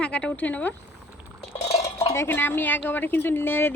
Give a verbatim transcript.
ঢাকাটা উঠিয়ে নেব। দেখেন আমি একবারে কিন্তু নেড়ে